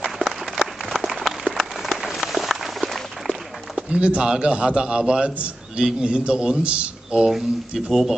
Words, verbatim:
Viele Tage harter Arbeit liegen hinter uns, um die Probe